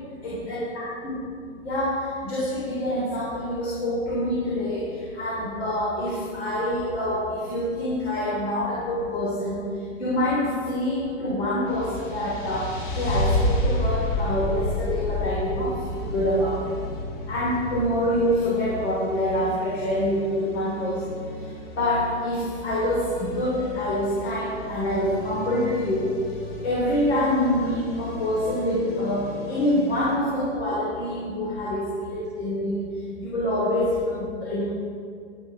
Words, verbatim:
it, like actually, yeah, just to give you an example, you spoke to me today, and uh, if I uh, if you think I am not a good person, you might say to one person that uh, hey, I spoke to her uh, yesterday, but I do not feel good about it, and tomorrow you'll forget about it, like after sharing it with one person. But if I was good, I was kind, and I was humble to you, every time you meet a person with uh, any one of the quality you have experienced in me, you will always remember,